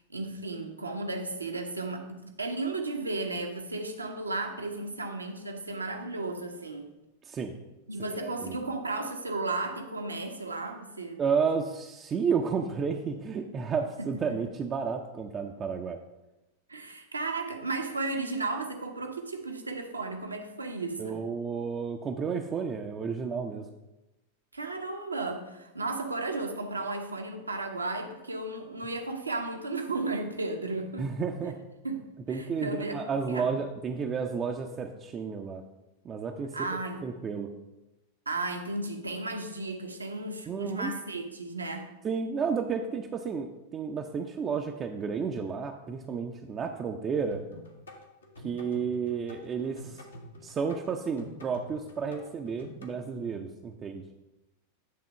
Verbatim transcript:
Enfim, como deve ser, deve ser uma. É lindo de ver, né? Você estando lá presencialmente deve ser maravilhoso, assim. Sim, E sim. você conseguiu comprar o seu celular? Tem comércio lá? Você... Ah, sim, eu comprei. É absolutamente barato comprar no Paraguai. Caraca, mas foi original? Você comprou que tipo de telefone? Como é que foi isso? Eu comprei um iPhone, é original mesmo. Caramba! Nossa, corajoso comprar um iPhone no Paraguai, porque eu não não ia confiar muito não, né, Pedro? Tem que Eu não ver ia a- as confiar. lojas, tem que ver as lojas certinho lá. Mas a princípio é Ah, tranquilo. ah, entendi. Tem umas dicas, tem uns, uns Uhum. macetes, né? Sim, não, da pior que tem, tipo assim, tem bastante loja que é grande lá, principalmente na fronteira, que eles são, tipo assim, próprios para receber brasileiros, entende?